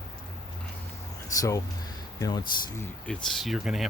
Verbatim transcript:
So, you know, it's it's you're going to have